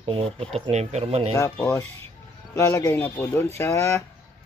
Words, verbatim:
Pumuputok na yung perman eh. Tapos, lalagay na po doon sa